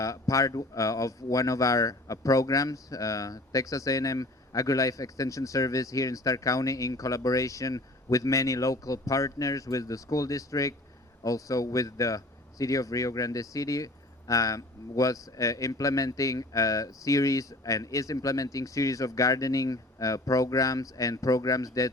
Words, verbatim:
uh, part uh, of one of our uh, programs, uh, Texas A and M AgriLife Extension Service here in Stark County, in collaboration with many local partners, with the school district, also with the city of Rio Grande City, um, was uh, implementing a series and is implementing series of gardening uh, programs and programs that